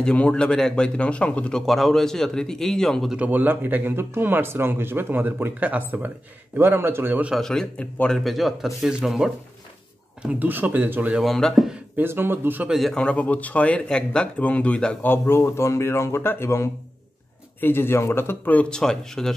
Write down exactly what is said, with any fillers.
যে মোট লাভের এক বাই তিন অংশ অঙ্ক দুটো করাও রয়েছে যথারীতি। এই যে অঙ্ক দুটো বললাম এটা কিন্তু টু মার্কসের অঙ্ক হিসেবে তোমাদের পরীক্ষায় আসতে পারে। এবার আমরা চলে যাব সরাসরি এর পরের পেজে, অর্থাৎ পেজ নম্বর দুশো পেজে চলে যাব আমরা। পেজ নম্বর দুশো পেজে আমরা পাবো ছয়ের এক দাগ এবং দুই দাগ, অভ্র ও তনবীরের অঙ্কটা, এবং এই যে যে অঙ্কটা অর্থাৎ প্রয়োগ ছয় সোজা